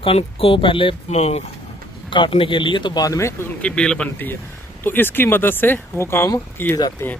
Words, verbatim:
कणक को पहले काटने के लिए तो बाद में उनकी बेल बनती है, तो इसकी मदद से वो काम किए जाते हैं।